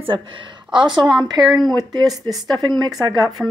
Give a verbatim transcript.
Also, I'm pairing with this, this stuffing mix I got from